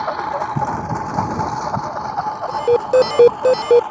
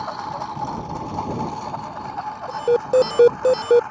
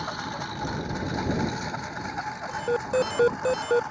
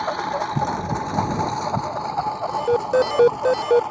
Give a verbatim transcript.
(no speech)